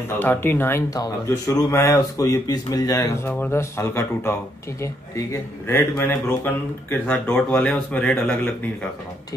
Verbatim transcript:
Thirty nine thousand. जो शुरू में है उसको ये पीस मिल जाएगा, जबरदस्त, हल्का टूटा हो। ठीक है ठीक है। रेड मैंने ब्रोकन के साथ डॉट वाले हैं, उसमें रेड अलग अलग नहीं निकाल रहा हूँ।